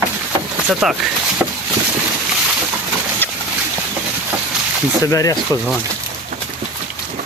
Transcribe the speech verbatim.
Це так. Він себе різко згонить.